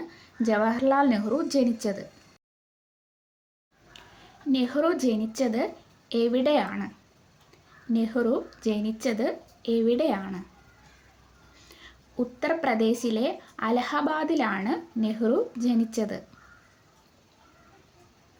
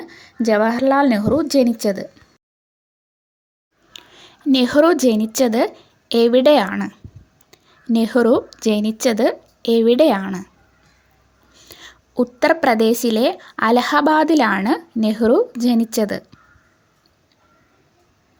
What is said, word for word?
ജവഹർലാൽ നെഹ്റു ജനിച്ചത്? നെഹ്റു ജനിച്ചത് എവിടെയാണ്? നെഹ്റു ജനിച്ചത് എവിടെയാണ്? ഉത്തർപ്രദേശിലെ അലഹബാദിലാണ് നെഹ്റു ജനിച്ചത്.